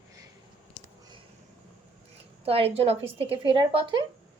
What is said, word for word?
তো আরেকজন অফিস থেকে ফেরার পথে